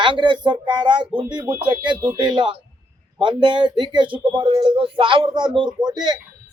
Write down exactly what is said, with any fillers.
ಕಾಂಗ್ರೆಸ್ ಸರ್ಕಾರ ಗುಂಡಿ ಮುಚ್ಚಕ್ಕೆ ದುಡ್ಡಿಲ್ಲ. ಮೊನ್ನೆ ಡಿ ಕೆ ಶಿವಕುಮಾರ್ ಹೇಳಿದ್ರು ಸಾವಿರದ ನೂರು ಕೋಟಿ